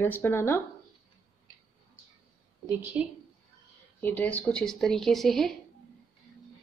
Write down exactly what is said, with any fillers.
Dress बनाना। देखिए ये dress कुछ इस तरीके से है।